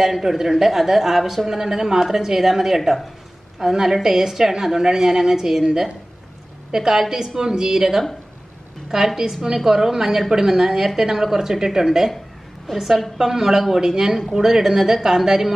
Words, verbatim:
ഞാനിട്ട് കൊടുത്തിട്ടുണ്ട്. അത് ആവശ്യമുണ്ടെന്നുണ്ടെങ്കിൽ മാത്രം ചെയ്താൽ മതി കേട്ടോ. അത് നല്ല ടേസ്റ്റാണ്, അതുകൊണ്ടാണ് ഞാൻ അങ്ങനെ ചെയ്യുന്നത്. കാൽ ടീസ്പൂൺ ജീരകം, കാൽ ടീസ്പൂണിൽ കുറവും മഞ്ഞൾപ്പൊടി വന്ന് നേരത്തെ നമ്മൾ കുറച്ച് ഇട്ടിട്ടുണ്ട്. ഒരു സ്വല്പം മുളക് പൊടി, ഞാൻ കൂടുതൽ ഇടുന്നത് കാന്താരി